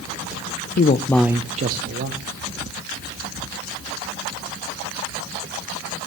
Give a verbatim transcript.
He won't mind just for once.